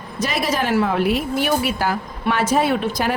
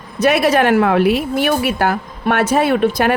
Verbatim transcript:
जय गजानन माऊली. मी योगिता. माझ्या YouTube channel